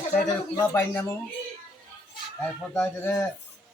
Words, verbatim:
খোলা পাই নামো এরপর